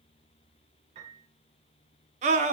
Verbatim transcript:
(no speech)